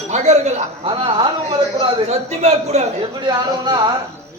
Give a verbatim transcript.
மகர்களா? ஆனா ஆணவம் வரக்கூடாது. சத்தியமா கூடாது. எப்படி ஆணவம்னா